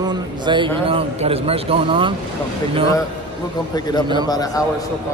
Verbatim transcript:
Zay, you know, got his merch going on. Come pick you know? it up. We'll come pick it up you in know? about an hour or so.